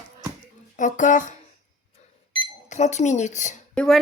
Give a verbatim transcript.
Encore trente minutes. Et voilà.